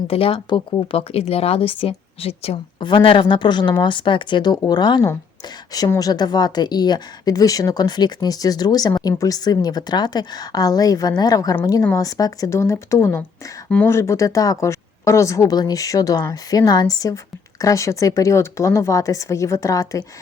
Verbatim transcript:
для покупок і для радості життю. Венера в напруженому аспекті до Урану, що може давати і підвищену конфліктність з друзями, імпульсивні витрати, але й Венера в гармонійному аспекті до Нептуну. Можуть бути також розгублені щодо фінансів. Краще в цей період планувати свої витрати